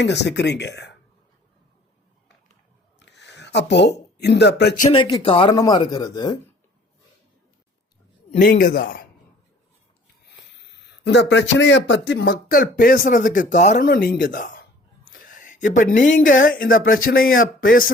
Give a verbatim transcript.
இங்கே சிக்கிறீங்க. அப்போது இந்த பிரச்சனைக்கு காரணமாக இருக்கிறது நீங்கள் தான். இந்த பிரச்சனையை பற்றி மக்கள் பேசுறதுக்கு காரணம் நீங்கள் தான். இப்போ நீங்கள் இந்த பிரச்சனையை பேச